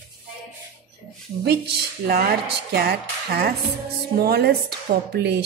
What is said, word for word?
Which large cat has smallest population?